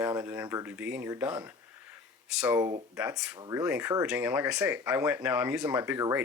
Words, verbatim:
down at an inverted V and you're done. So that's really encouraging. And like I say, I went, now I'm using my bigger radius.